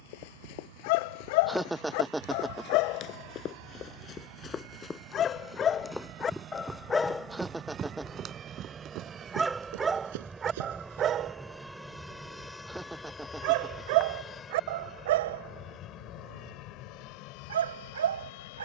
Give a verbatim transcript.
(no speech)